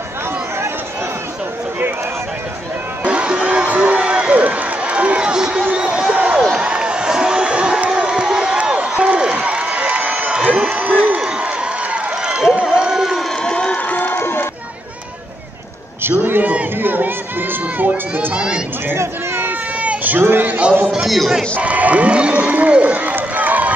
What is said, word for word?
Jury of Appeals, please report to the timing tent. Jury of Appeals.